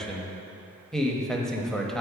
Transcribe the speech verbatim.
He, fencing for a time.